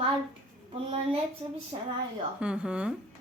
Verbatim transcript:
Bunların hepsi bir senaryo. Hı hı.